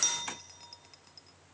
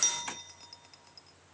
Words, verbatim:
(no speech)